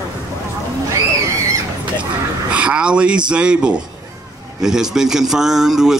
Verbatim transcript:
Hallie Zabel. It has been confirmed with